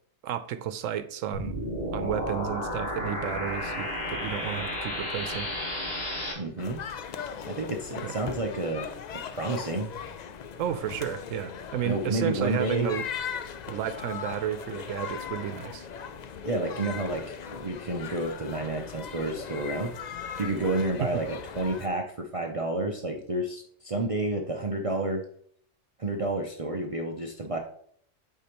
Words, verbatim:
optical sights on on weapons and stuff that need batteries you, that you don't want to have to keep replacing. Mm-hmm. I think it's it sounds like a promising. Oh, for sure. Yeah. I mean, well, essentially having a, a lifetime battery for your gadgets would be nice. Yeah, like you know how like you can go with the ninety-nine cent stores still around. You could go in there and buy like a twenty pack for five dollars. Like there's someday at the hundred dollar hundred dollar store you'll be able just to buy